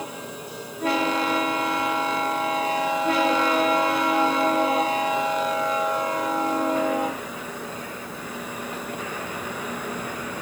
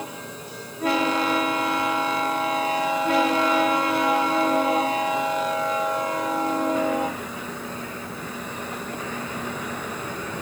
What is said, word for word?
(no speech)